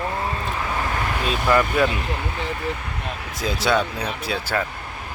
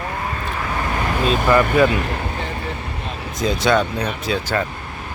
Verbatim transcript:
มีพาเพื่อนเสียชาตินะครับเสียชาติ